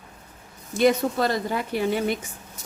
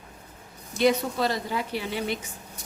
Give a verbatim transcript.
gas ઉપર જ રાખી અને મિક્સ